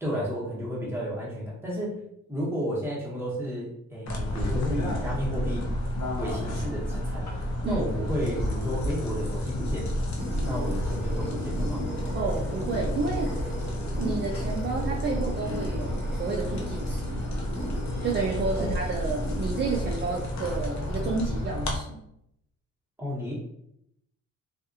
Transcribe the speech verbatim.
对我来说，我可能就会比较有安全感。但是如果我现在全部都是，诶，比如说是以加密货币为形式的资产，那我不会，比如说，诶，我的手机不见，那我的钱就会不见的吗？哦，不会，因为你的钱包它背后都会有所谓的助记词，就等于说是它的你这个钱包的一个终极钥匙。哦，你